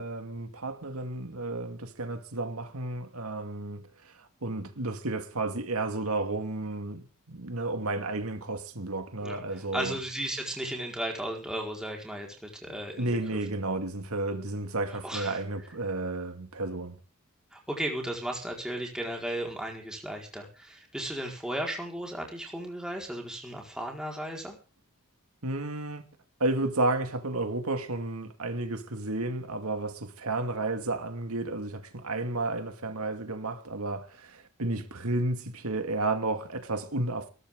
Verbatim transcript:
ähm, Partnerin äh, das gerne zusammen machen. Ähm, und das geht jetzt quasi eher so darum, ne, um meinen eigenen Kostenblock. Ne? Ja. Also, also du siehst jetzt nicht in den dreitausend Euro, sag ich mal, jetzt mit äh, Nee, nee, genau, die sind für, die sind, sag ich mal, für eine eigene äh, Person. Okay, gut, das macht natürlich generell um einiges leichter. Bist du denn vorher schon großartig rumgereist? Also bist du ein erfahrener Reiser? Hm, also ich würde sagen, ich habe in Europa schon einiges gesehen, aber was so Fernreise angeht, also ich habe schon einmal eine Fernreise gemacht, aber bin ich prinzipiell eher noch etwas unerfahren